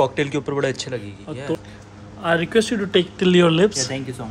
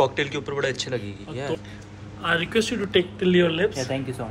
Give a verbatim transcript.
Cocktail के ऊपर बड़ा अच्छा लगेगी। Request you to take till your lips. Thank you so much.